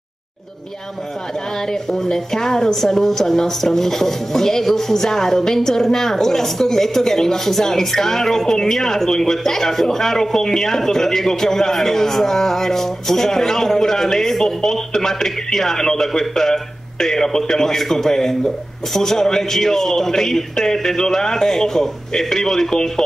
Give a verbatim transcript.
Dobbiamo dare un caro saluto al nostro amico Diego Fusaro, bentornato. Ora scommetto che arriva Fusaro. Un caro commiato in questo ecco. caso, un caro commiato da Diego Fusaro. Fusaro, Fusaro inaugura l'Evo post-matrixiano da questa sera, possiamo Ma dire stupendo. Fusaro, anch'io triste, desolato ecco. e privo di conforto.